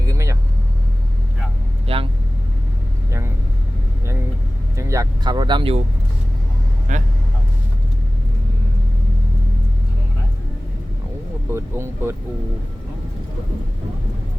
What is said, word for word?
ขึ้นไหมจ๊ะยังยังยังยังอยากขับรถดำอยู่ฮะโอ้เปิดองค์เปิดอู